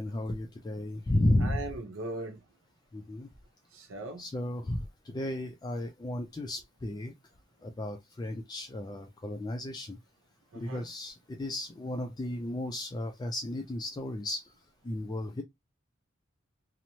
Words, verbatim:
And how are you today? I'm good. Mhm. So, So, today I want to speak about French uh, colonization mhm. because it is one of the most uh, fascinating stories in world history.